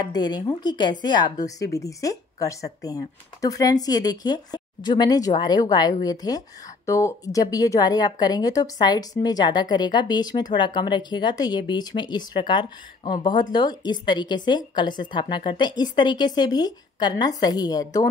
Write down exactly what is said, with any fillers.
दे रही हूँ कि कैसे आप दूसरी विधि से कर सकते हैं। तो फ्रेंड्स ये देखिए, जो मैंने ज्वारे उगाए हुए थे, तो जब ये ज्वारे आप करेंगे तो साइड्स में ज़्यादा करेगा, बीच में थोड़ा कम रखिएगा। तो ये बीच में इस प्रकार, बहुत लोग इस तरीके से कलश स्थापना करते हैं, इस तरीके से भी करना सही है। दोनों